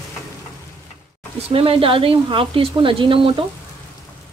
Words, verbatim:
इसमें मैं डाल रही हूँ हाफ टी स्पून अजीनोमोटो